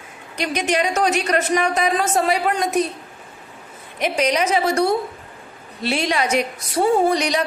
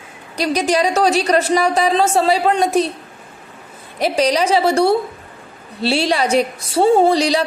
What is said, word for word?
કેમ કે ત્યારે તો હજી કૃષ્ણ અવતારનો સમય પણ નથી. એ પહેલાં જ આ બધું લીલા, જે શું હું લીલા